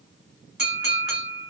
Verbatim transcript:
(no speech)